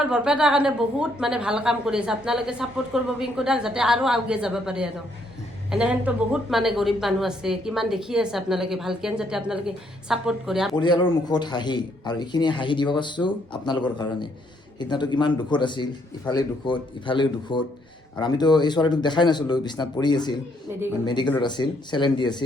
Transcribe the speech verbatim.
বৰপেটাৰ কাৰণে বহুত মানে ভাল কাম কৰি আছে আপোনালোকে সাপোর্ট কৰিব পিংকু দাক যাতে আৰু আগে যাব পাৰে আৰু এনেহেনতো বহুত মানে গৰীব মানুহ আছে কিমান দেখি আছে আপোনালোকে ভালকে যাতে আপোনালোকে সাপোর্ট কৰে পৰিয়ালৰ মুখত হাঁহি আৰু এইখিনি হাঁহি দিব পাৰছো আপোনালোকৰ কাৰণে সিদিনাটো কিমান দুখত আছিল ইফালে দুখত ইফালেও দুখত আৰু আমিতো এই ছোৱালীটোক দেখাই নাছিলো বিছনাত পৰি আছিল মেডিকেলত আছিল চেলেন দি আছিল